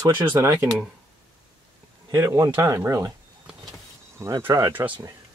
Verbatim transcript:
switches than I can hit at one time, really. And I've tried, trust me.